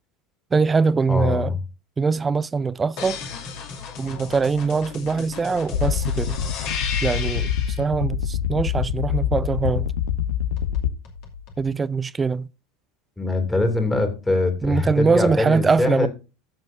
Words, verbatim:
تاني حاجة كنا اه. بنصحى مثلا متأخر، كنا طالعين نقعد في البحر ساعة وبس كده. يعني بصراحة ما انبسطناش عشان رحنا في وقت غلط، فدي كانت مشكلة. ما انت لازم بقى ت- ت- إن كان ترجع معظم تاني الحاجات قافلة بقى. الساحل.